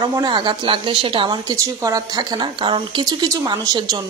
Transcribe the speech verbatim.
মনে আঘাত লাগলে সেটা আমার কিছুই করার থাকে না, কারণ কিছু কিছু মানুষের জন্য